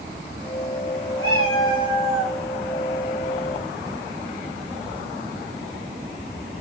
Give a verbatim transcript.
(no speech)